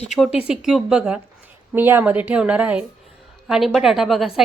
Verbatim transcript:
छोटीशी क्यूब बघा मी यामध्ये ठेवणार आहे आणि बटाटा बघा साईड